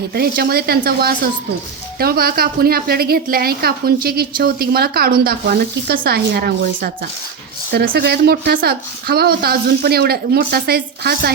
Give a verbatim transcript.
तर ह्याच्यामध्ये त्यांचा वास असतो. त्यामुळे बघा काकून हे आपल्याकडे घेतलं आहे आणि काकूंची एक इच्छा होती की मला काढून दाखवा नक्की कसा आहे हा रांगोळी साचा. तर सगळ्यात मोठा सा हवा होता अजून, पण एवढा मोठा साईज हाच आहे.